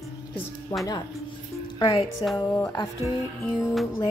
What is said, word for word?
because why not? Alright, so after you lay